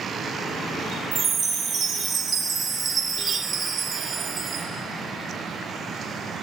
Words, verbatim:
(no speech)